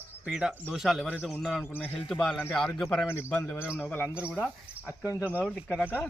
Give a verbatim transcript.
పీడ దోషాలు ఎవరైతే ఉన్నారనుకున్న హెల్త్ బాగాలంటే ఆరోగ్యపరమైన ఇబ్బందులు ఎవరైనా ఉన్నారో వాళ్ళందరూ కూడా అక్కడి నుంచి మొదలు ఇక్కడ దాకా